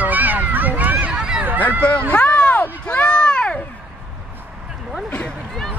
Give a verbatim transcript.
Helper, Help! Claire!